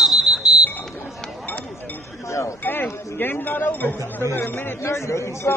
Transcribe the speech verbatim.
Hey, game's not over. Still got a minute thirty.